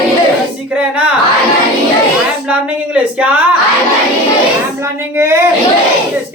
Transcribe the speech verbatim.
सीख रहे हैं ना? I am learning English. क्या? I am learning English.